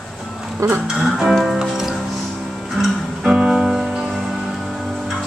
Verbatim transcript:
Mm-hmm.